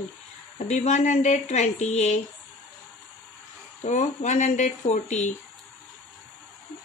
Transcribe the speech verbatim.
अभी one hundred twenty है तो वन हंड्रेड फोर्टी,